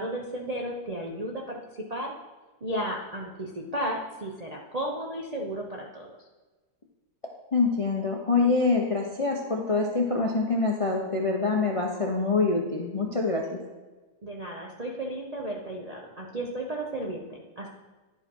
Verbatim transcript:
del sendero te ayuda a participar y a anticipar si será cómodo y seguro para todos. Entiendo. Oye, gracias por toda esta información que me has dado. De verdad me va a ser muy útil. Muchas gracias. De nada, estoy feliz de haberte ayudado. Aquí estoy para servirte. Hasta